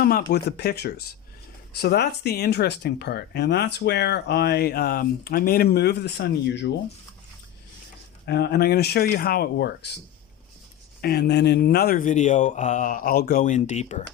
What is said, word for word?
come up with the pictures. So that's the interesting part, and that's where I um, I made a move that's unusual, uh, and I'm going to show you how it works. And then in another video, uh, I'll go in deeper.